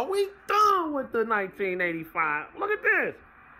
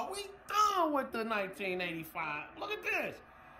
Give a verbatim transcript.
We done with the nineteen eighty-five. Look at this.